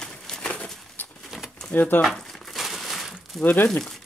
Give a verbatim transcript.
Это зарядник